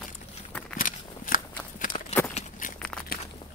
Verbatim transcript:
(no speech)